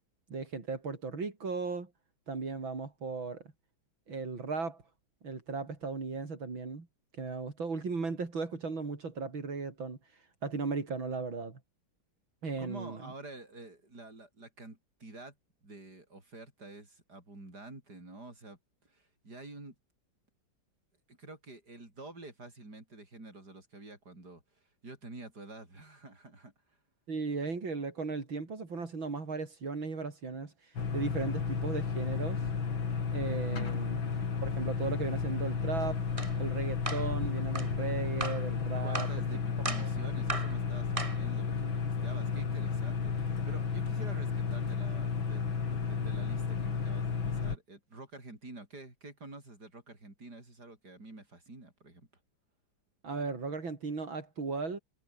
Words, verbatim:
de gente de Puerto Rico. También vamos por el rap, el trap estadounidense también, que me gustó. Últimamente estuve escuchando mucho trap y reggaetón latinoamericano, la verdad. ¿Cómo En... ahora eh, la, la, la cantidad de oferta es abundante, ¿no? O sea, ya hay un, creo que el doble fácilmente de géneros de los que había cuando yo tenía tu edad. Sí, es increíble. Con el tiempo se fueron haciendo más variaciones y variaciones de diferentes tipos de géneros. Eh, por ejemplo, todo lo que viene haciendo el trap, el reggaetón, viene del reggae, del rap, ¿Cuántas el hip hop. definiciones? Eso me estabas escribiendo, lo que posteabas, qué interesante. Pero yo quisiera rescatar de la, de, de- de la lista que me acabas de pasar, el rock argentino. ¿Qué, qué conoces del rock argentino? Eso es algo que a mí me fascina, por ejemplo. A ver, rock argentino actual.